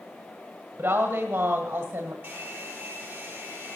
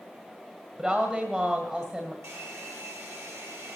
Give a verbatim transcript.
But all day long, I'll send my